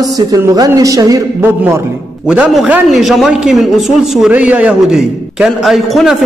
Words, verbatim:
قصة المغني الشهير بوب مارلي، وده مغني جامايكي من أصول سورية يهودية، كان أيقونة في